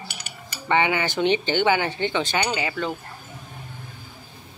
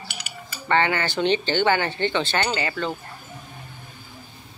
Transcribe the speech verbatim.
Panasonic, chữ Panasonic còn sáng đẹp luôn.